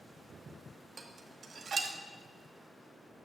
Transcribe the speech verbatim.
(no speech)